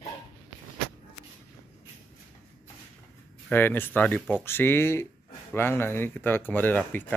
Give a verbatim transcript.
Kayak ini setelah dipoksi lang, nah ini kita kembali rapikan.